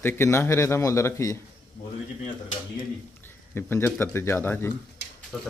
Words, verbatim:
ਤੇ ਕਿੰਨਾ ਫਿਰ ਇਹਦਾ ਮੁੱਲ ਰੱਖੀਏ? ਉਹਦੇ ਵਿੱਚ ਪਝੱਤਰ ਕਰ ਲਈਏ ਜੀ। ਇਹ ਪਝੱਤਰ ਤੇ ਜ਼ਿਆਦਾ ਜੀ।